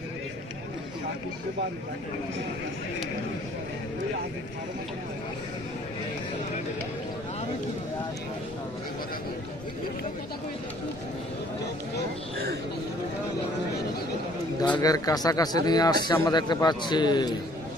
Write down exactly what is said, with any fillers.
দাগের কাছাকাছি নিয়ে আসছে আমরা দেখতে পাচ্ছি।